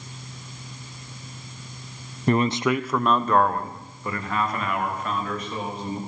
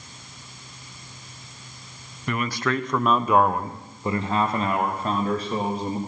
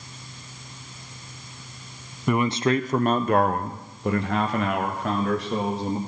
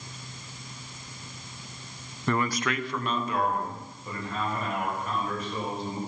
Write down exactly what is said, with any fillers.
We went straight for Mount Darwin, but in half an hour found ourselves on the